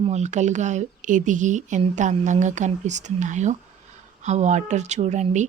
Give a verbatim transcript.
మొలకలుగా ఎదిగి ఎంత అందంగా కనిపిస్తున్నాయో. ఆ వాటర్ చూడండి